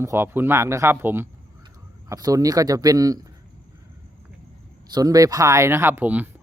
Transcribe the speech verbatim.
ขอบคุณมากนะครับผมครับโซนนี้ก็จะเป็นสนใบพายนะครับผม